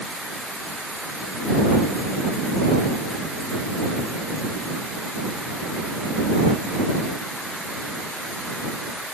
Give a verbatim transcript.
(no speech)